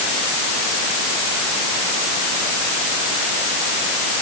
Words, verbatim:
(no speech)